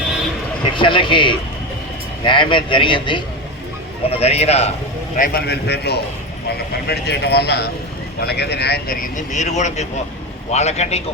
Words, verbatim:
శిక్షలకి న్యాయమే జరిగింది. మొన్న జరిగిన ట్రైబల్ వెల్ఫేర్లో వాళ్ళని పర్మిట్ చేయడం వల్ల వాళ్ళకైతే న్యాయం జరిగింది. మీరు కూడా మీకు వాళ్ళకంటే ఇంకో